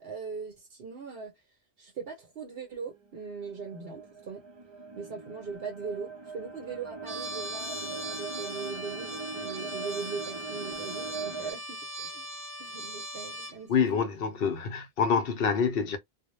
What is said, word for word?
Heu, sinon, heu, je fais pas trop de vélo, mais j'aime bien pourtant. Mais simplement, j'ai pas de vélo. Je fais beaucoup de vélo à Paris déjà, heu, avec, heu, les les Lifts, les les vélos de location métalliques donc heu, donc ça ça me Oui, bon, suffit. disons que pendant toute l'année, tu es déjà